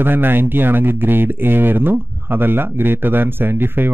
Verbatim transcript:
than ninety ആണെങ്കിൽ grade A വരുന്നു, അതല്ല ഗ്രേറ്റർ ദാൻ സെവൻറ്റി ഫൈവ്